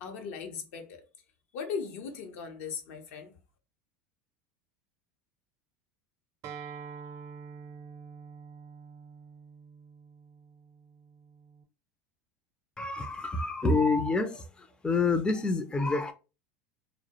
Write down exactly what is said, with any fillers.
our lives better. What do you think on this, my friend? Uh, yes, uh, this is exactly